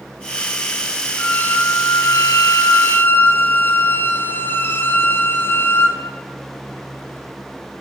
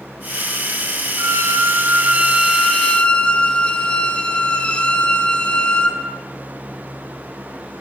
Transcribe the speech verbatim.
(no speech)